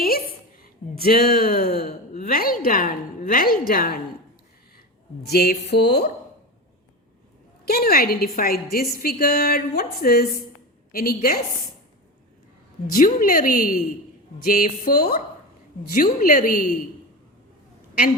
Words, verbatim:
is J. Well done. Well done. J for, can you identify this figure? What's this? Any guess? Jewelry. J for jewelry. And